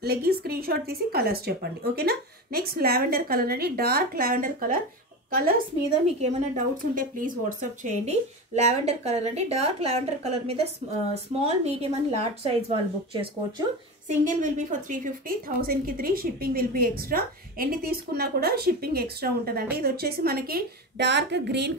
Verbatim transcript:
Legging screen shot తీసి colours చెప్పండి ఓకేనా. నెక్స్ట్ లావెండర్ కలర్ అండి, డార్క్ లావెండర్ కలర్. కలర్స్ మీద మీకు ఏమైనా డౌట్స్ ఉంటే ప్లీజ్ వాట్సాప్ చేయండి. లావెండర్ కలర్ అండి, డార్క్ లావెండర్ కలర్ మీద small medium and large size వాళ్ళు బుక్ చేసుకోవచ్చు. Single will be for three fifty థౌసండ్కి three, shipping will be extra. ఎన్ని తీసుకున్నా కూడా షిప్పింగ్ ఎక్స్ట్రా ఉంటుందండి. ఇది వచ్చేసి మనకి డార్క్ గ్రీన్